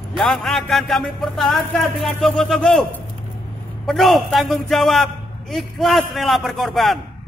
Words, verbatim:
yang akan kami pertahankan dengan sungguh-sungguh, penuh tanggung jawab, ikhlas rela berkorban.